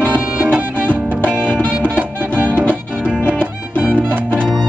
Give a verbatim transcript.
(no speech)